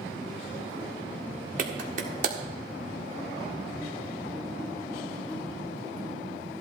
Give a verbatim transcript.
(no speech)